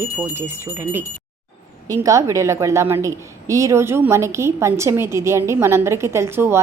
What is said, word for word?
Phone చేసి చూడండి. ఇంకా వీడియోలోకి వెళ్దామండి. ఈరోజు మనకి పంచమి తిథి అండి. మనందరికీ తెలుసు